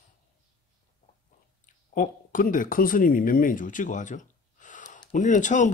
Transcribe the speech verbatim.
어 근데 큰 스님이 몇 명인지 어찌고 하죠? 우리는 처음